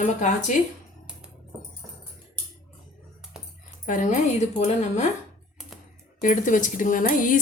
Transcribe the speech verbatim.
நம்ம காய்ச்சி பாருங்கள், இது போல் நம்ம எடுத்து வச்சுக்கிட்டுங்கன்னா ஈஸி